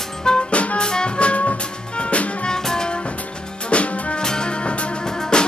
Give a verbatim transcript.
(no speech)